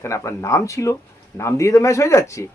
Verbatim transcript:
এখানে আপনার নাম ছিল, নাম দিয়ে তো ম্যাচ হয়ে যাচ্ছে।